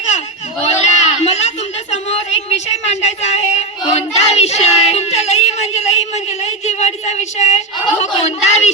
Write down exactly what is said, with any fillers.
बोला. मला तुमच्या समोर एक विषय मांडायचा आहे. कोणता विषय? तुमच्या लई म्हणजे लई म्हणजे लई जिव्हाळीचा विषय. कोणता विषय?